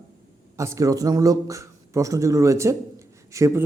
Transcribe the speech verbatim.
আজকে রচনামূলক প্রশ্ন যেগুলো রয়েছে সেই